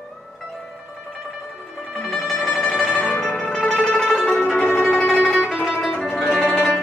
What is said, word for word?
(no speech)